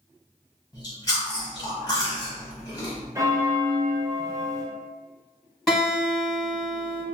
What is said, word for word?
(no speech)